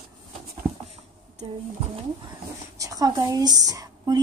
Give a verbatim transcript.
There you go. Tsaka guys,